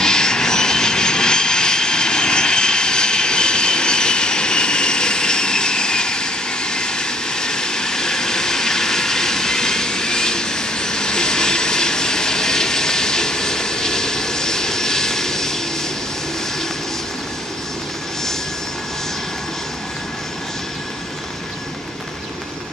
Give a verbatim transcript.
(no speech)